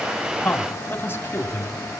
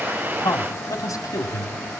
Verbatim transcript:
Hi, let us call him.